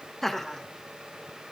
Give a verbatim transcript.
(no speech)